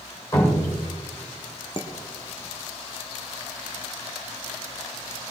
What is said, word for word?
(no speech)